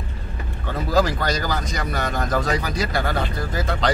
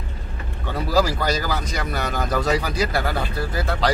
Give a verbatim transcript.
Còn hôm bữa mình quay cho các bạn xem là, là dầu dây Phan Thiết là đã đạt tới tới bảy